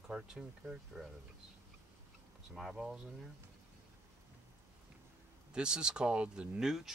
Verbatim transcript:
cartoon character out of this. Some eyeballs in there. This is called the Nooch